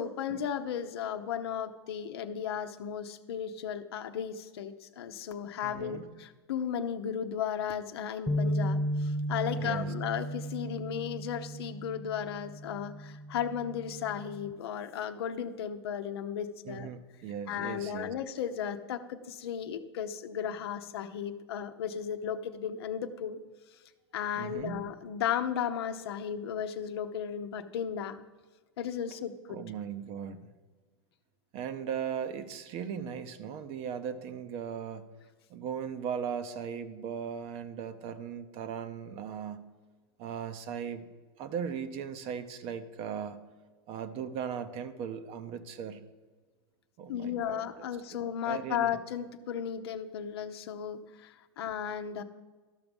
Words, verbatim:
Punjab is uh, one of the India's most spiritual uh, rich states. Uh, so having too many gurudwaras uh, in Punjab, uh, like um, Yes. uh, if you see the major Sikh gurudwaras, uh, Harmandir Sahib or uh, Golden Temple in Amritsar, Mm-hmm. Yes, and yes, uh, yes. next is uh, Takht Sri Ikas Graha Sahib, uh, which is located in Andapur, and Mm-hmm. uh, Dam Dama Sahib, which is located in Batinda. That is also Oh good. my God. And uh, it's really nice, no? The other thing, uh, Govindwala Sahib uh, and uh, Taran, Taran uh, uh, Sahib, other region sites like uh, uh, Durgana Temple, Amritsar. Oh my God, Yeah, that's also I really. Mata Chintapurani temple also, and uh,